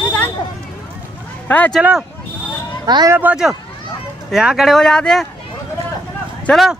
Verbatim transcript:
है चलो आए पहुंचो, यहाँ खड़े हो जाते हैं। चलो